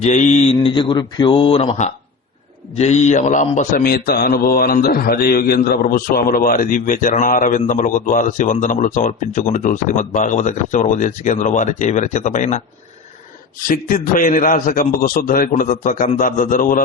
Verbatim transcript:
జై నిజ గురుభ్యో నమః. జై అమలాంబ సమేత అనుభవానంద రాజయోగేంద్ర ప్రభుస్వాముల వారి దివ్య చరణారవిందములకు ద్వాదశి వందనములు సమర్పించుకుని శ్రీమద్భాగవత కృష్ణ ప్రభుదేశికేంద్ర వారి చే విరచితమైన శక్తిద్వయ నిరాశకంబుకు శుద్ధ నికుండతత్వ కందార్థ దరువుల